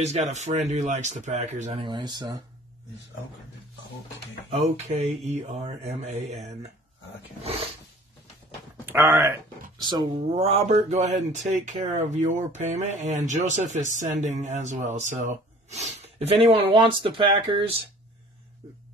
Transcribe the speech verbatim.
He's got a friend who likes the Packers anyway, so. It's okay. O K E R M A N. Okay. All right. So, Robert, go ahead and take care of your payment, and Joseph is sending as well. So, if anyone wants the Packers,